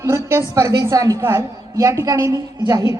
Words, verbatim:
नृत्य स्पर्धेचा निकाल या ठिकाणी मी जाहीर